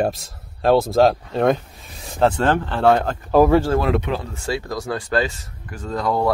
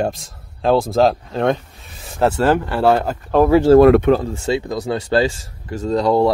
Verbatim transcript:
How awesome is that? Anyway, that's them, and I, I originally wanted to put it under the seat, but there was no space because of the whole like